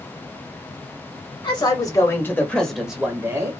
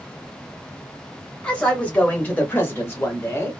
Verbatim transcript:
As I was going to the president's one day,